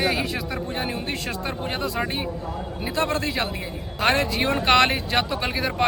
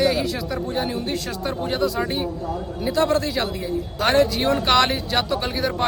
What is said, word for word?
ਇਹੀ ਸ਼ਸਤਰ ਪੂਜਾ ਨਹੀਂ ਹੁੰਦੀ। ਸ਼ਸਤਰ ਪੂਜਾ ਤਾਂ ਸਾਡੀ ਨਿਤਾ ਪ੍ਰਤੀ ਚੱਲਦੀ ਹੈ ਜੀ। ਸਾਰੇ ਜੀਵਨ ਕਾਲ ਜਦ ਤੋਂ ਕਲਗੀਧਰ